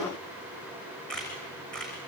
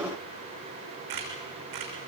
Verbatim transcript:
(no speech)